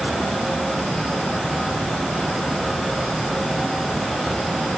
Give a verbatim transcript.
(no speech)